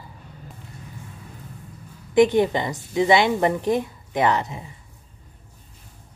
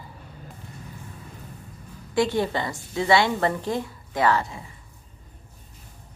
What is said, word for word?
देखिए friends, design बनके तैयार है।